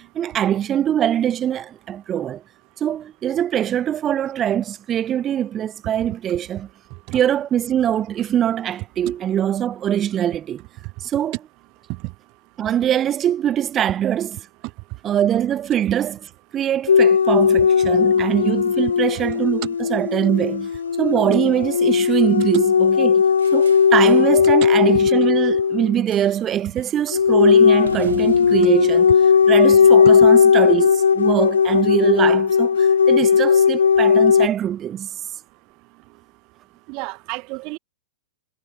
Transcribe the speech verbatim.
and addiction to validation and approval. So there is a pressure to follow trends, creativity replaced by repetition, fear of missing out if not active, and loss of originality. So on realistic beauty standards, uh, there is the filters create fake perfection, and youth feel pressure to look a certain way. So body images issue increase. Okay, so time waste and addiction will will be there. So excessive scrolling and content creation reduce focus on studies, work, and real life. So they disturb sleep patterns and routines. Yeah, I totally